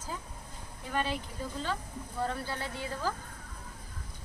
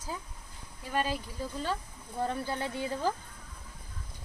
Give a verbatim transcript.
এবার এই ঘিলুগুলো গরম জলে দিয়ে দেবো।